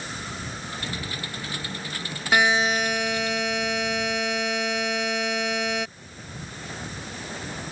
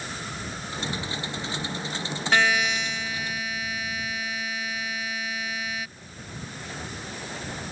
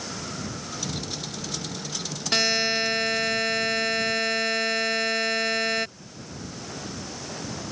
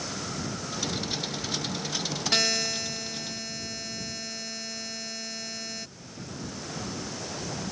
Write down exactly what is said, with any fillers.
(no speech)